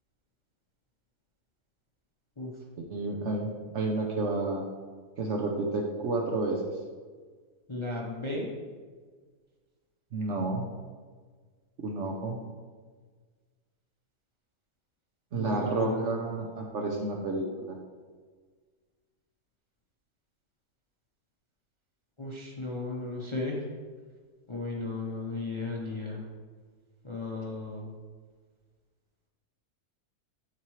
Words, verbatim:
Uf, y hay, hay una que va, que se repite cuatro veces. La B, No, un ojo. La la, Roca aparece en la película. ush, no, no lo sé. Uy, no, no, ni idea, ni idea. Ah,